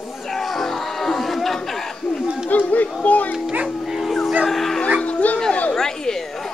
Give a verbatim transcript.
The weak boy. Right here.